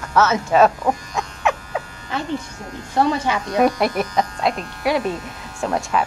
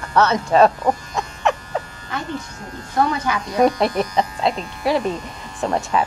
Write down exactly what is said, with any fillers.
condo. I think she's going to be so much happier. Yes, I think you're going to be so much happier.